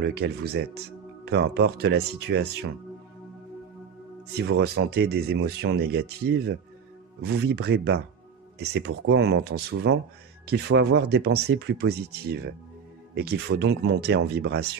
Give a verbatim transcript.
lequel vous êtes, peu importe la situation. Si vous ressentez des émotions négatives, vous vibrez bas, et c'est pourquoi on entend souvent qu'il faut avoir des pensées plus positives, et qu'il faut donc monter en vibration.